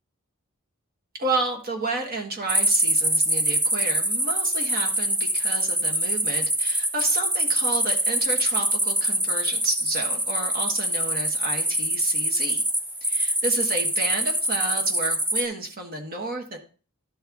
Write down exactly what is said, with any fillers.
Well, the wet and dry seasons near the equator mostly happen because of the movement of something called the Intertropical Convergence Zone, or also known as I T C Z. This is a band of clouds where winds from the north and